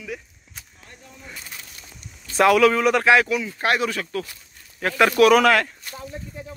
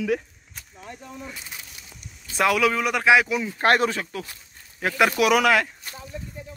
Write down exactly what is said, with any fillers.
चावलं बिवलं तर काय कोण काय करू शकतो. एकतर कोरोना आहे.